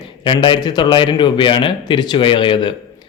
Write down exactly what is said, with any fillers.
രണ്ടായിരത്തി തൊള്ളായിരം രൂപയാണ് തിരിച്ചു കയറിയത്.